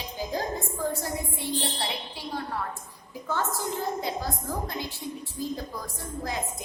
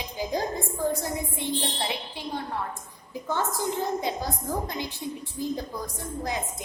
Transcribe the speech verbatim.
whether this person is saying the correct thing or not. Because children, there was no connection between the person who has